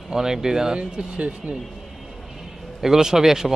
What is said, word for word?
অনেক ডিজাইন আছে, শেষ নেই। এগুলো সবই একশো